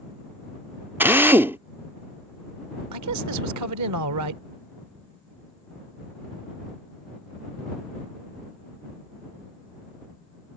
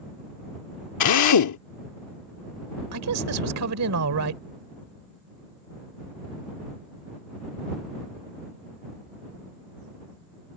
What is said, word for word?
I guess this was covered in all right.